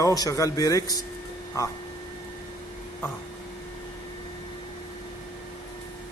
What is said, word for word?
اهو شغال بيركس. اه اه